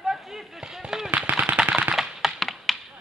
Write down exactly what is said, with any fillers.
Baptiste, je t'ai vu.